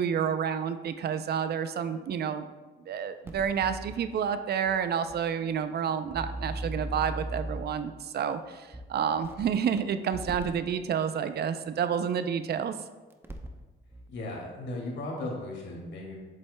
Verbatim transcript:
you're around, because uh, there are some, you know, very nasty people out there, and also, you know, we're all not naturally going to vibe with everyone. So um, it comes down to the details, I guess. The devil's in the details. Yeah, no, you brought up evolution, maybe